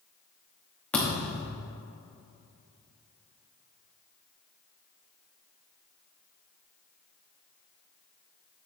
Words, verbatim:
(no speech)